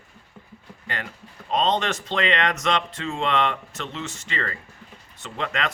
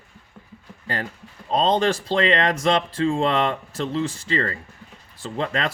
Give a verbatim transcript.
And all this play adds up to uh, to loose steering. So what that's